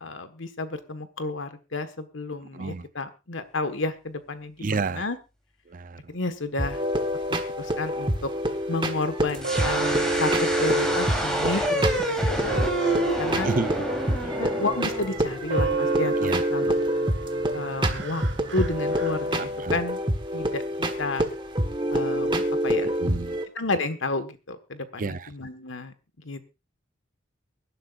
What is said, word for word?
eee, bisa bertemu keluarga sebelum ya Mhm. kita nggak tahu ya ke depannya Iya, gimana, benar. akhirnya sudah aku putuskan untuk mengorbankan satu prioritas demi prioritas yang lain. Karena ya uang bisa dicarilah pasti ya, Iya. tapi kalau, eee, waktu dengan keluarga itu kan tidak bisa, mmm, apa ya, Mhm. kita nggak ada yang tahu gitu ke depannya Iya. gimana, gitu.